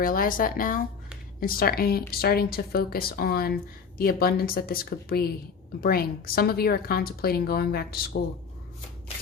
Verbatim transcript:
realize that now and starting starting to focus on the abundance that this could be, bring. Some of you are contemplating going back to school.